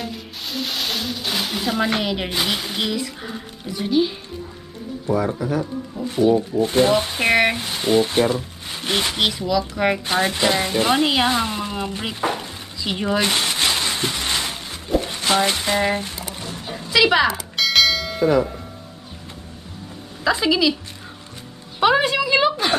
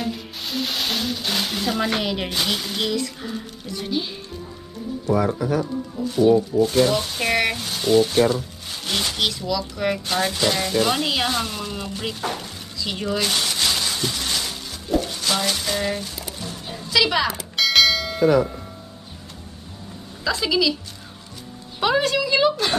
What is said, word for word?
Sama ni dari Dickies. Apa ni? War, apa? Walk, Walker. Walker. Walker. Dickies, Walker, Carter. Ano niya ang mga brief si George. Carter. Sali pa? Sana. Taas lagi ni. Parang na siyang hilok.